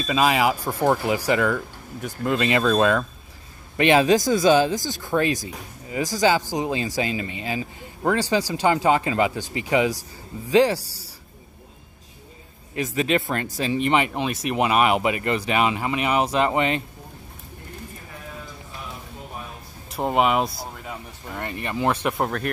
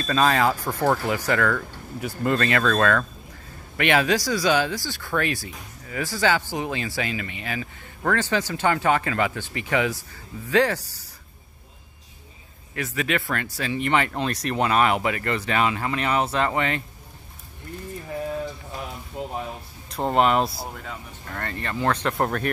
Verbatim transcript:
keep an eye out for forklifts that are just moving everywhere. But yeah, this is uh, this is crazy. This is absolutely insane to me. And we're gonna spend some time talking about this because this is the difference. And you might only see one aisle, but it goes down. How many aisles that way? We have uh, twelve aisles. twelve aisles. All the way down this way. All right, you got more stuff over here.